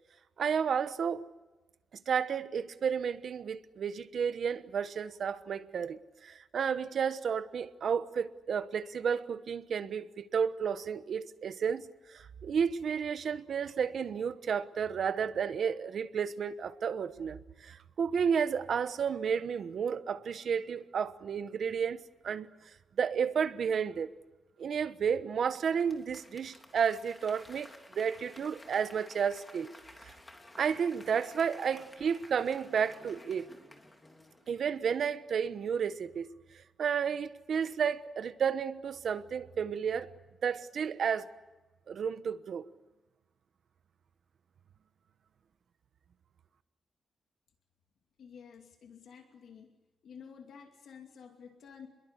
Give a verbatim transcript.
I have also started experimenting with vegetarian versions of my curry, uh, which has taught me how flex- uh, flexible cooking can be without losing its essence. Each variation feels like a new chapter rather than a replacement of the original. Cooking has also made me more appreciative of the ingredients and the effort behind them. In a way, mastering this dish has taught me gratitude as much as skill. I think that's why I keep coming back to it. Even when I try new recipes, uh, it feels like returning to something familiar that still has room to grow. Yes, exactly. You know, that sense of return